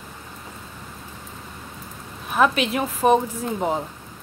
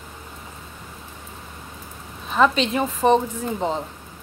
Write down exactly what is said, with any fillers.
Rapidinho o fogo desembola.